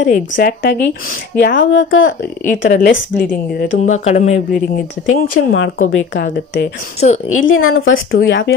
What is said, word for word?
ಎಕ್ಸಾಕ್ಟಾಗಿ ಯಾವಾಗ ಈ ಥರ ಲೆಸ್ ಬ್ಲೀಡಿಂಗ್ ಇದ್ದರೆ, ತುಂಬ ಕಡಿಮೆ ಬ್ಲೀಡಿಂಗ್ ಇದ್ದರೆ ಟೆನ್ಷನ್ ಮಾಡ್ಕೋಬೇಕಾಗುತ್ತೆ. ಸೊ ಇಲ್ಲಿ ನಾನು ಫಸ್ಟು ಯಾವ್ಯಾವ